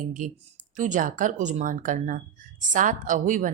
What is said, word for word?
देंगी, तू जाकर उजमान करना। सात अहुई बना